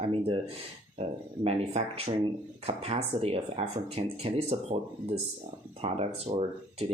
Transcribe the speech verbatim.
I mean, the uh, manufacturing capacity of Africa, can, can they support this uh, products, or do they